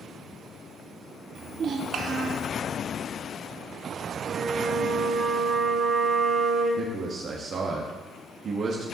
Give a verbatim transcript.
Nicholas, I saw it. He was